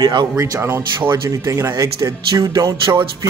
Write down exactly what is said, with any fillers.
outreach. I don't charge anything, and I ask that you don't charge people.